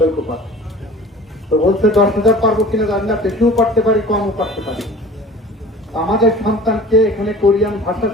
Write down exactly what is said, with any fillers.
তো বলছে দশ হাজার পারবো কিনা জানি না, বেশিও পারতে পারি, কমও পারতে পারি। আমাদের সন্তানকে এখানে কোরিয়ান ভাষা